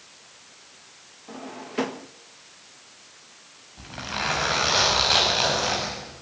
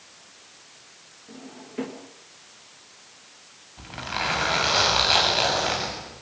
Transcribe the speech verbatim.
(no speech)